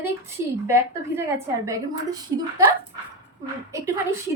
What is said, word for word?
দেখছি ব্যাগটা ভিজে গেছে আর ব্যাগের মধ্যে সিঁদুরটা একটুখানি